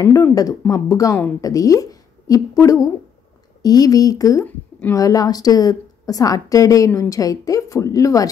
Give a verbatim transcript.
ఎండ ఉండదు, మబ్బుగా ఉంటుంది. ఇప్పుడు ఈ వీక్ లాస్ట్ సాటర్డే నుంచి అయితే ఫుల్ వర్షం